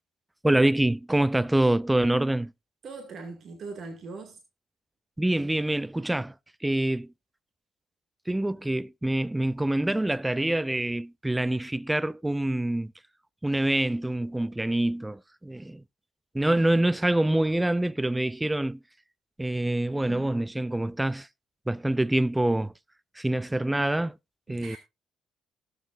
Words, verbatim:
Hola Vicky, ¿cómo estás? ¿Todo, todo en orden? Todo tranqui, todo tranqui. ¿Vos? Bien, bien, bien. Escuchá, eh, tengo que, me, me encomendaron la tarea de planificar un, un evento, un cumpleañito. Eh, no, no, no es algo muy grande, pero me dijeron, eh, bueno, vos, Neyen, como estás bastante tiempo sin hacer nada,